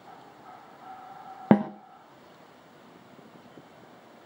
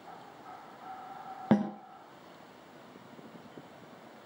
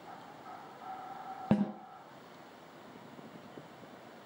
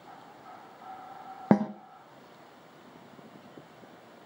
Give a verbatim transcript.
(no speech)